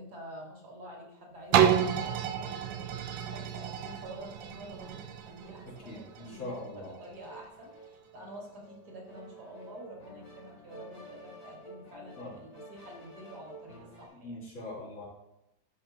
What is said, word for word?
انت ما شاء الله عليك حد عايز اكيد ان شاء الله بطريقه احسن، فانا واثقه فيك كده كده ان شاء الله، وربنا يكرمك يا رب وتقدر تقدم فعلا النصيحه اللي تدله على الطريق الصح ان شاء الله.